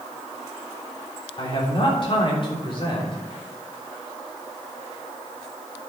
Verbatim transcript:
I have not time to present